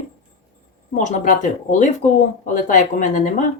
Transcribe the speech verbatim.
Можна брати оливкову, але та, як у мене нема,